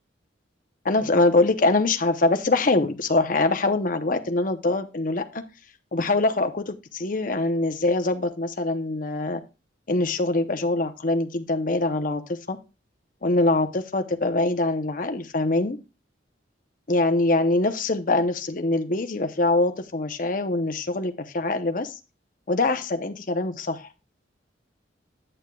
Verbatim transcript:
انا انا بقول لك انا مش عارفه، بس بحاول بصراحه، يعني انا بحاول مع الوقت ان انا اتدرب انه لا. وبحاول اقرا كتب كتير عن ازاي اظبط مثلا، آه، ان الشغل يبقى شغل عقلاني جدا بعيد عن العاطفه، وان العاطفه تبقى بعيده عن العقل، فاهماني؟ يعني يعني نفصل بقى، نفصل ان البيت يبقى فيه عواطف ومشاعر، وان الشغل يبقى فيه عقل بس. وده احسن، انت كلامك صح.